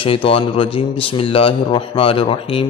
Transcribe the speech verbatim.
शैतानिर्रजीम बिस्मिल्लाहिर्रहमानिर्रहीम